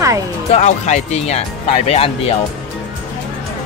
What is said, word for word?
ไข่ก็เอาไข่จริงอ่ะใส่ไปอันเดียว